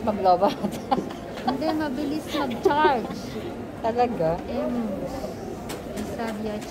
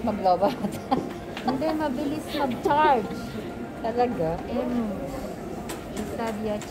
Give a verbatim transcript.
Maglobat. Hindi, mabilis mag-charge. Talaga? Eh, sabi